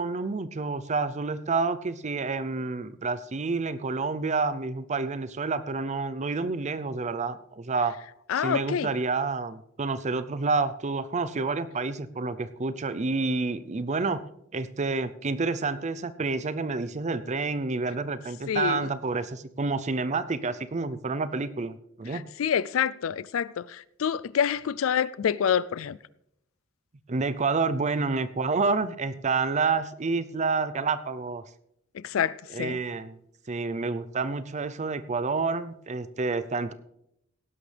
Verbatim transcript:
No mucho, o sea, solo he estado que sí en Brasil, en Colombia, mi mismo país, Venezuela, pero no, no he ido muy lejos, de verdad. O sea, sí Ah, me ok. gustaría conocer otros lados. Tú has conocido varios países por lo que escucho y, y bueno, este, qué interesante esa experiencia que me dices del tren y ver de repente Sí. tanta pobreza así como cinemática, así como si fuera una película, ¿verdad? Sí, exacto, exacto. ¿Tú qué has escuchado de, de Ecuador, por ejemplo? De Ecuador, bueno, en Ecuador están las Islas Galápagos. Exacto, sí. Eh, sí, me gusta mucho eso de Ecuador. Este, está en